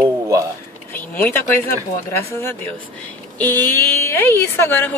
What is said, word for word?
boa. Vem muita coisa boa, graças a Deus. E é isso, agora eu vou